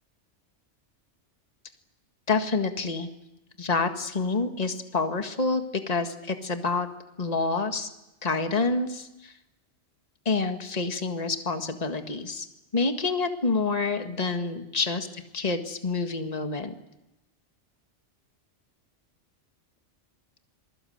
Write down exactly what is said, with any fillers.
Definitely. That scene is powerful because it's about loss, guidance, and facing responsibilities, making it more than just a kid's movie moment.